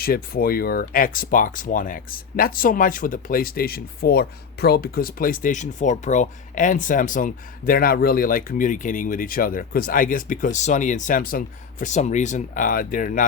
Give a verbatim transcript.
ship for your Xbox One X. Not so much for the PlayStation four Pro, because PlayStation four Pro and Samsung, they're not really like communicating with each other, because I guess because Sony and Samsung, for some reason, uh, they're not